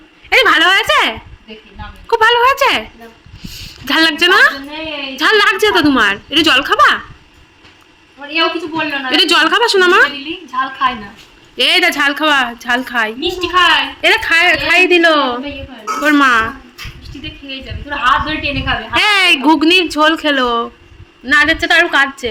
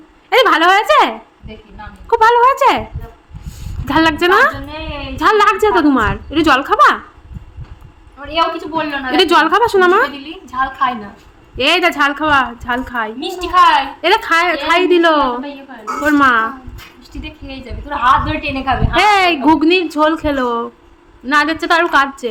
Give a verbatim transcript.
এই ভালো হয়েছে, খুব ভালো হয়েছে। ঝাল লাগছে না? ঝাল লাগছে তো তোমার। একটু জল খাবা? একটু জল খাবা শোনা মা? ঝাল খায় না। এইটা ঝাল খাওয়া, ঝাল খাই, মিষ্টি খায়। এটা খাই খাই দিল ওর মা। মিষ্টিতে খেয়ে যাবে, তোর হাত ধরে টেনে খাবে। এই ঘুগনির ঝোল খেলো, না যাচ্ছে তো আরো কাঁদছে।